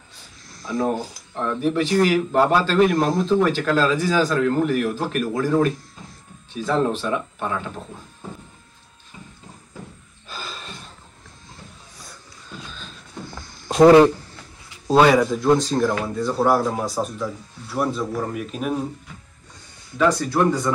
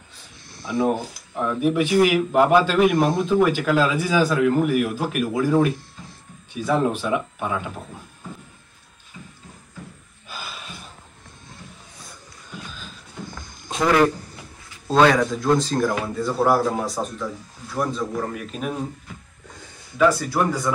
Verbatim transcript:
انو دې بچي بابا ته ویل مامو ته وایي چې کله راځي ځان سره وي موږ یو دوه کیلو غوړي راوړي چې ځان له سره پراټه پخو. خورې وایه راته ژوند څنګه روان دی؟ زه خو راغلم ستاسو دا ژوند زه ګورم. یقینا داسې ژوند د